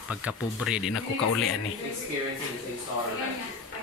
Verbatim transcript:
pagka pobre di na ko kauli ani.